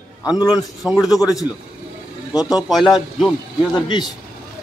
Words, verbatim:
আন্দোলন সংগঠিত করেছিল গত পয়লা জুন দুই হাজার বিশ